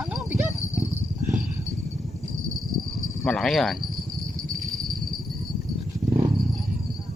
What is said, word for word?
Ano, bigat. Malaki yan.